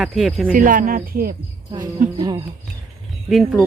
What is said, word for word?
นาเทพใช่ไหมศิลานาเทพใช่ดินปลูก